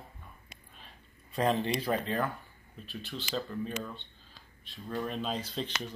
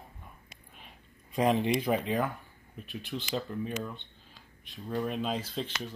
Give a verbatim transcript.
vanities right there with your two separate mirrors, which are real, real nice fixtures.